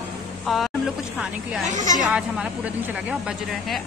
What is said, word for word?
और हम लोग कुछ खाने के लिए आए क्योंकि आज हमारा पूरा दिन चला गया और बज रहे हैं